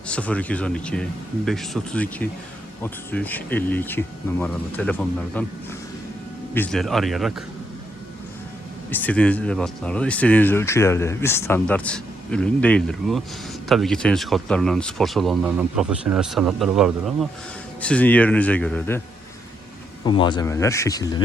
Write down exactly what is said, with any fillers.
sıfır iki yüz on iki beş yüz otuz iki otuz üç elli iki numaralı telefonlardan bizleri arayarak istediğiniz ebatlarda, istediğiniz ölçülerde bir standart ürün değildir bu. Tabii ki tenis kortlarının, spor salonlarının profesyonel standartları vardır ama sizin yerinize göre de bu malzemeler şekillenir.